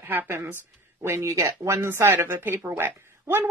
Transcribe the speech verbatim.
happens when you get one side of the paper wet. One